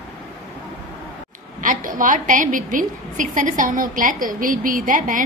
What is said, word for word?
At what time between six and seven o'clock will be the band